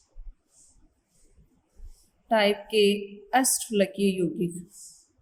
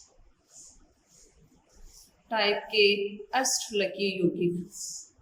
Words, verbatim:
Type K as to lucky Yogi.